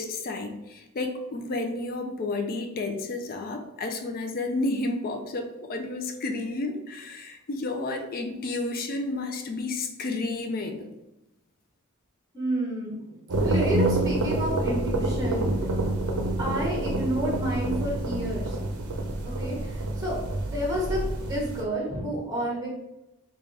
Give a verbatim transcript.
sign. Like when your body tenses up as soon as the name pops up on your screen, your intuition must be screaming. Hmm. You know, speaking of intuition, I ignored mine for years. Okay, so there was the this girl who always